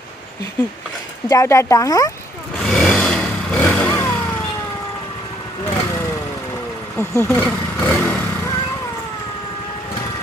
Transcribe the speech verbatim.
যাও টাটা। হ্যাঁ